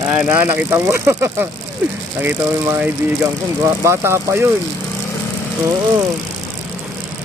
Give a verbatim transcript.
Ah, na, nakita mo. Nakita mo yung mga kaibigan ko. Bata pa yun. Oo.